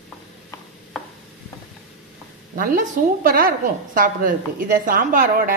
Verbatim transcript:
நல்லா சூப்பராக இருக்கும் சாப்பிட்றதுக்கு. இதை சாம்பாரோட